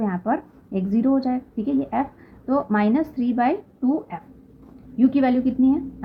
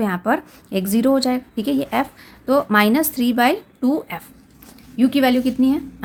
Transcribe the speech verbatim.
तो यहाँ पर एक ज़ीरो हो जाएगा, ठीक है, ये एफ, तो minus three by two F. You की वैल्यू कितनी है?